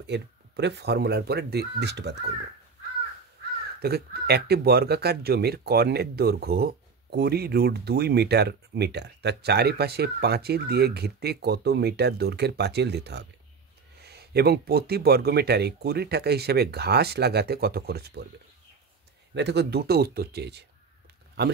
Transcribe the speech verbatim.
এর উপরে ফর্মুলার পরে দৃষ্টিপাত করব। দেখো, একটি বর্গাকার জমির কর্ণের দৈর্ঘ্য কুড়ি রুট দুই মিটার মিটার তার চারিপাশে পাঁচিল দিয়ে ঘিরতে কত মিটার দৈর্ঘ্যের পাঁচিল দিতে হবে এবং প্রতি বর্গমিটারে কুড়ি টাকা হিসেবে ঘাস লাগাতে কত খরচ পড়বে। এটা থেকে দুটো উত্তর চেয়েছে। আমরা